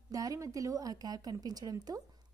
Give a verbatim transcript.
దారి మధ్యలో ఆ క్యాబ్ కనిపించడంతో